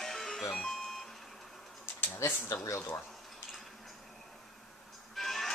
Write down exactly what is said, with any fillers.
Boom. Now this is the real door.